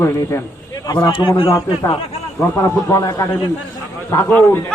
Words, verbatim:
নিতেন। আবার আক্রমণে যাওয়ার চেষ্টা দরকার ফুটবল একাডেমি সাগর